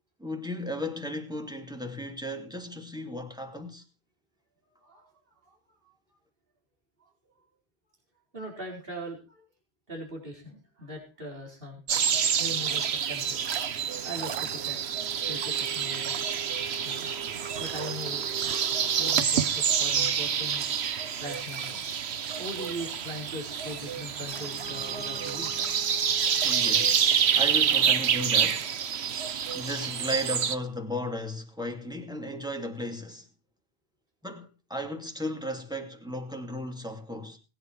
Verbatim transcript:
Would you ever teleport into the future just to see what happens? You know, time travel, teleportation. That uh, some new movies are tempting. I love to look at future technology, but I know wouldn't want to spoil important life moments. How do you plan to explore different countries uh, without a visa? Yes, I will totally do that. Just glide across the borders quietly and enjoy the places. But I would still respect local rules, of course.